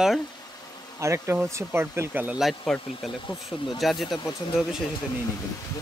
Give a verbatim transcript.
আর আরেকটা হচ্ছে purple colour, light purple colour, খুব সুন্দর। যা যেটা পছন্দ হবে সে সেটা নিয়ে নেবেন।